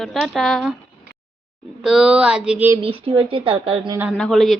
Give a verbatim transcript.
Tata. তো আজকে বৃষ্টি হচ্ছে, তার কারণে রান্নাঘরে যেতে